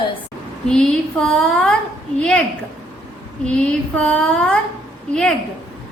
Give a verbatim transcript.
E for egg. E for egg.